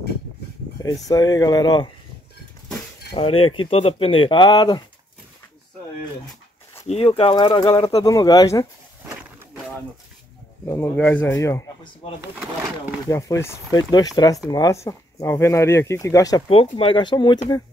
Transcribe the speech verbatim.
É isso aí, galera, ó. A areia aqui toda peneirada. Isso aí. E o galera, a galera tá dando gás, né? Dando, dando gás aí, ó. Já foi, dois traços, Já foi feito dois traços de massa. A alvenaria aqui que gasta pouco, mas gastou muito, né?